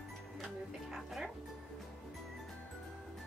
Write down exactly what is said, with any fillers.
Remove the catheter.